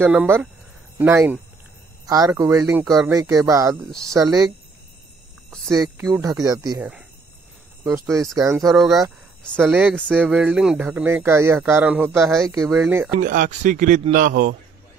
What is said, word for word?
Question number nine, arc welding करने के बाद स्लेग से क्यों ढक जाती है? दोस्तों इसका आंसर होगा स्लेग से वेल्डिंग ढकने का यह कारण होता है कि वेल्डिंग ऑक्सीकृत ना हो।